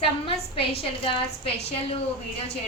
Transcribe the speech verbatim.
summer స్పెషల్గా special video చేయడం